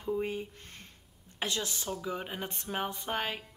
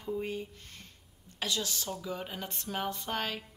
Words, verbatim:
pooey. It's just so good, and it smells like